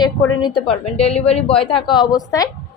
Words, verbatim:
Check করে নিতে পারবেন ডেলিভারি বয় থাকা অবস্থায়।